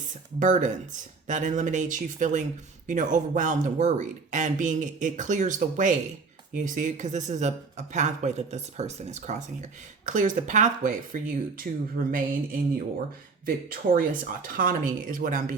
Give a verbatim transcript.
burdens. That eliminates you feeling, you know, overwhelmed and worried, and being, it clears the way, you see, because this is a, a pathway that this person is crossing here, clears the pathway for you to remain in your victorious autonomy is what I'm being